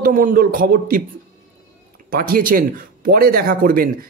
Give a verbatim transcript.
মণ্ডল খবরটি পাঠিয়েছেন, পরে দেখা করবেন।